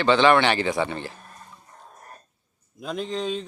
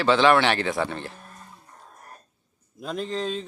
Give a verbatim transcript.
ಬದಲಾವಣೆ ಆಗಿದೆ ಸರ್ ನಿಮಗೆ? ನನಗೆ ಈಗ